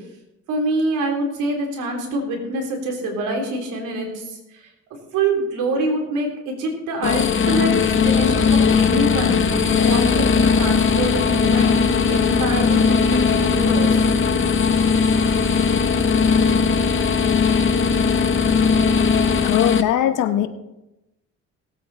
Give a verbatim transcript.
For me, I would say the chance to witness such a civilization in its full glory would make Egypt the ultimate destination for anyone wanting to transport and inspire the universe. Oh, that's amazing.